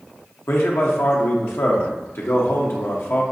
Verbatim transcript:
Which by far do we prefer, to go home to our